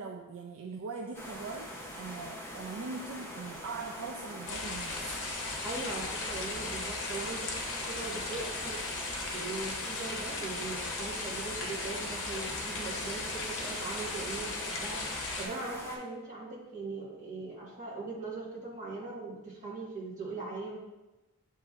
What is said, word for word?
لو يعني الهوايه دي اتطورت انا انا ممكن اني اعرف اوصل لده. ايوه على فكره والله بالظبط كمان كده بتقول اكيد ان في زي ده ان انت بتقولي بدايه بس في مسؤوليات كتير عملت ايه بتحبها. طب انا عارفه ان انت عندك يعني إيه، عارفه وجهه نظر كده معينه وبتفهمي في الذوق العام